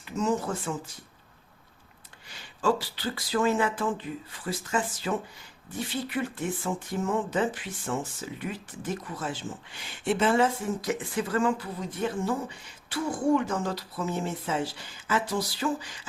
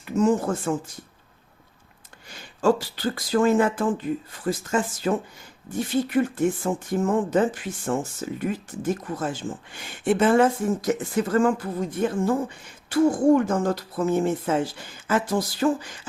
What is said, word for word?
mon ressenti. Obstruction inattendue, frustration, difficulté, sentiment d'impuissance, lutte, découragement. Et bien là, c'est vraiment pour vous dire non, tout roule dans notre premier message. Attention